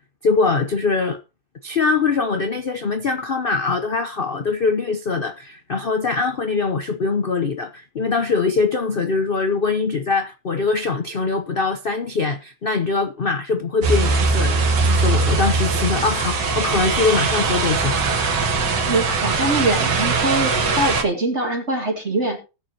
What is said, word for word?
结果就是去安徽的时候，我的那些什么健康码啊都还好，都是绿色的。然后在安徽那边我是不用隔离的，因为当时有一些政策，就是说如果你只在我这个省停留不到三天，那你这个码是不会变颜色的。所以我当时觉得啊好，我考完试就马上回北京。你考这么远，安徽到北京到安徽还挺远。